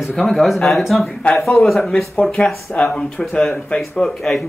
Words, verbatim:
Thanks for coming, guys. I've had uh, a good time. Uh, follow us at Mist Podcast uh, on Twitter and Facebook. Uh, you can